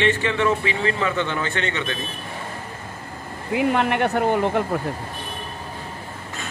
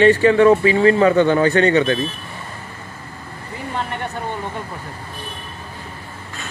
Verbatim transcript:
इसके अंदर वो पिन विन मारता था ना, ऐसे नहीं करते अभी। पिन मारने का सर वो लोकल प्रोसेस है।